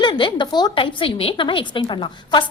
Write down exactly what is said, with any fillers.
இதுல இருந்து இந்த ஃபோர் டைப்ஸையுமே நம்ம எக்ஸ்பிளைன் பண்ணலாம். ஃபர்ஸ்ட்